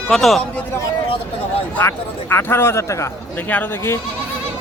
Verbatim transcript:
কত? আঠারো হাজার টাকা। দেখি আরো দেখি।